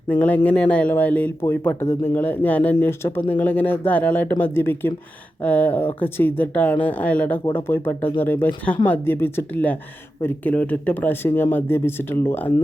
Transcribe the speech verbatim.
നിങ്ങളെങ്ങനെയാണ് അയാളെ വലയിൽ പോയി പെട്ടത്? നിങ്ങൾ ഞാൻ അന്വേഷിച്ചപ്പോൾ നിങ്ങളിങ്ങനെ ധാരാളമായിട്ട് മദ്യപിക്കും ഒക്കെ ചെയ്തിട്ടാണ് അയാളുടെ കൂടെ പോയി പെട്ടതെന്ന് പറയുമ്പോൾ ഞാൻ മദ്യപിച്ചിട്ടില്ല, ഒരിക്കലും ഒരൊറ്റ പ്രാവശ്യം ഞാൻ മദ്യപിച്ചിട്ടുള്ളൂ. അന്ന്